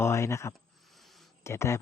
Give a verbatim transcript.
ร้อยนะครับจะได้